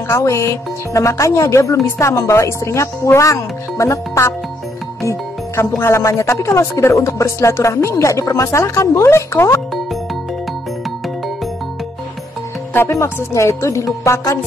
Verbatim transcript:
K W. Nah makanya dia belum bisa membawa istrinya pulang menetap di kampung halamannya. Tapi kalau sekedar untuk bersilaturahmi nggak dipermasalahkan, boleh kok. Tapi maksudnya itu dilupakan